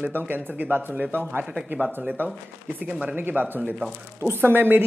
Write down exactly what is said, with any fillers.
लेता हूँ, कैंसर की बात सुन लेता हूँ, हार्ट अटैक की बात सुन लेता हूँ, किसी के मरने की बात सुन लेता हूँ, तो उस समय मेरी